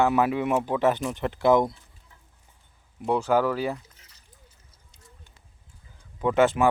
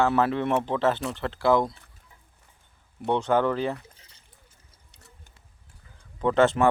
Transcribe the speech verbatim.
આ માંડવીમાં પોટાશનો છંટકાવ બહુ સારો રહ્યા. પોટાશમાં